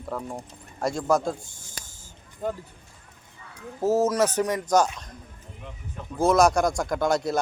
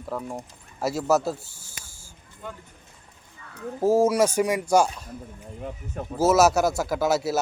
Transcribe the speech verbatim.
मित्रांनो अजिबातच पूर्ण सिमेंटचा गोल आकाराचा कटाळा केला